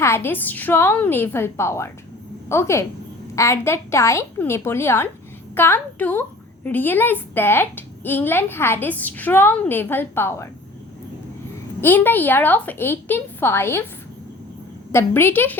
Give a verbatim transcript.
had a strong naval power. Okay, at that time Napoleon come to realize that England had a strong naval power. In the year of eighteen oh five, the British